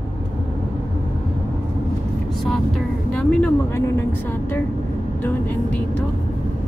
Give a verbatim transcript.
Sutter. Dami namang ano ng Sutter. Doon and dito.